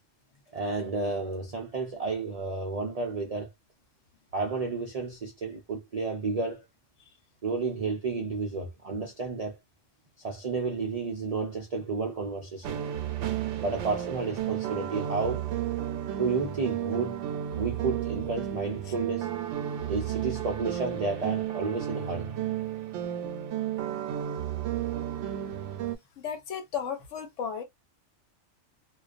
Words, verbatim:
And uh, sometimes I uh, wonder whether urban education system could play a bigger role in helping individuals understand that sustainable living is not just a global conversation but a personal responsibility. How do you think would we could encourage mindfulness in cities population that are always in a hurry? That's a thoughtful point.